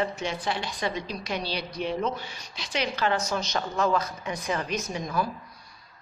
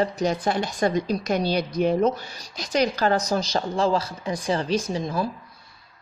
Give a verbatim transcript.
ثلاثه على حسب الامكانيات ديالو حتى يلقى راسو ان شاء الله واخد ان سيرفيس منهم.